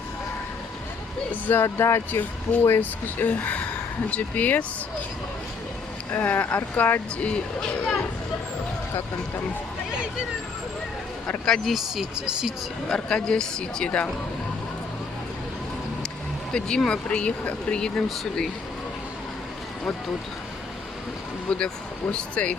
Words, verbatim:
задать в поиск джи пи эс Аркадий, как он там, Аркадій Сіті, Сіті, Аркадія Сіті, да. Тоді ми приїхали, приїдемо сюди. От тут буде ось цей